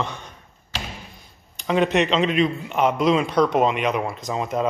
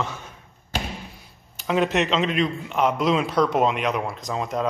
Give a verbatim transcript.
I'm gonna pick, I'm gonna do uh, blue and purple on the other one because I want that